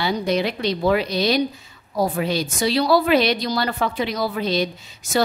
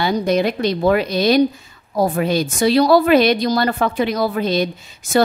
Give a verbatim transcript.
direct labor and overhead. So yung overhead, yung manufacturing overhead, so